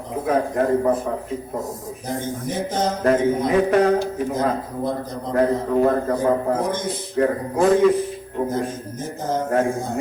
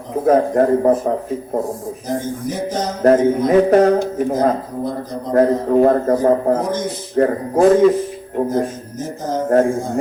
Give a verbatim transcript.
juga dari Bapak Victor Umrus, dari Neta, dari Neta Inuhan, dari keluarga Bapak Gerkoris Umrus, dari Neta